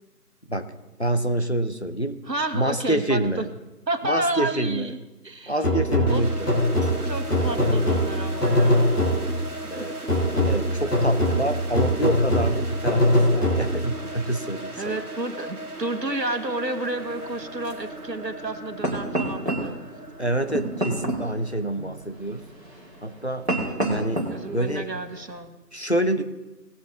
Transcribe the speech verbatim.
Bak ben sana şöyle söyleyeyim. Ha, Maske okey, filmi. baktım. Maske filmi. Ay, Maske filmi. o çok patladım ya. Evet, çok tatlılar ama bir o kadar da biteremezler. Öyle söyleyeyim sana. Evet, dur- durduğu yerde oraya buraya böyle koşturan, et- kendi etrafında dönen falan böyle. Evet evet kesinlikle aynı şeyden bahsediyoruz. Hatta yani Gözümün önüne böyle geldi şu an. şöyle